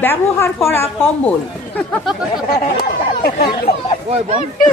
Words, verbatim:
ব্যবহার করা কম্বল।